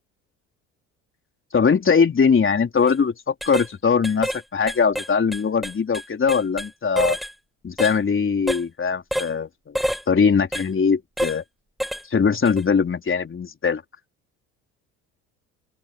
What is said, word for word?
طب انت ايه الدنيا؟ يعني انت برضو بتفكر تطور من نفسك في حاجة او تتعلم لغة جديدة وكده، ولا انت بتعمل ايه؟ فاهم؟ في, في طريق انك يعني ايه ت- في البيرسونال ديفلوبمنت يعني بالنسبة لك.